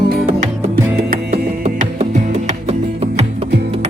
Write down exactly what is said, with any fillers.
বন্ধুরে